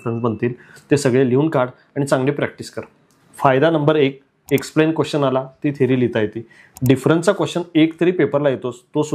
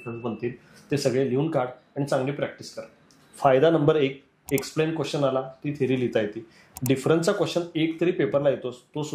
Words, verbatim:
बनतील ते सगळे लिहून काढ आणि चांगली प्रॅक्टिस कर. फायदा नंबर एक, एक्सप्लेन क्वेश्चन आला ती थेरी लिहिता येते. डिफरन्सचा क्वेश्चन एक तरी पेपरला येतोच, तो